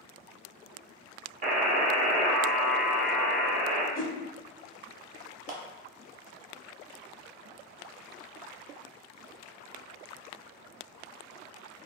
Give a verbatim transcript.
(no speech)